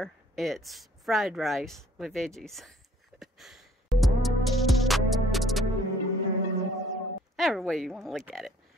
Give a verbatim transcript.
It's fried rice with veggies. However way you want to look at it.